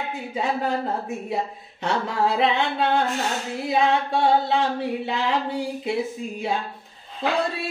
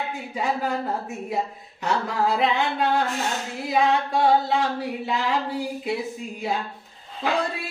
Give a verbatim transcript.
जाना नदिया हमारा ना नदिया कला मिलामी के सिया।